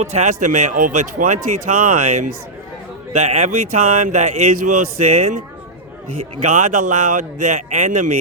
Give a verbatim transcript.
Testament over twenty times that every time that Israel sinned, God allowed the enemy